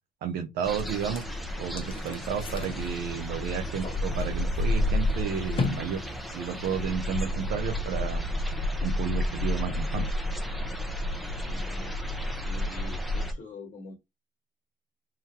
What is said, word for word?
ambientados, digamos, o contextualizados para que lo vean que no, o para que no juegue gente mayor, y los juegos de Nintendo contrarios para un público objetivo más infante. De hecho, como